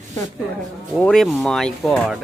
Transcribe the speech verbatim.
ওরে মাই গড